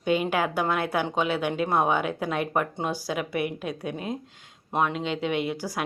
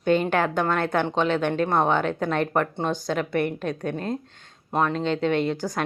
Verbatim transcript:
Paint వేద్దామని అయితే అనుకోలేదండి. మా వారైతే నైట్ పట్టుకుని వస్తారా పెయింట్ అయితేనే మార్నింగ్ అయితే వేయొచ్చు.